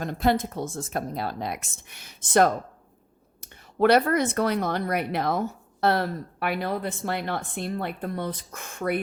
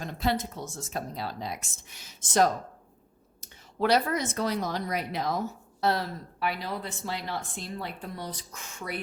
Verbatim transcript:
of Pentacles is coming out next. So whatever is going on right now, um, I know this might not seem like the most crazy